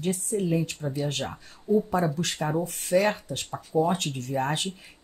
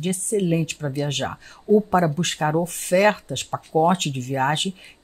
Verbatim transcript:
excelente para viajar ou para buscar ofertas, pacote de viagem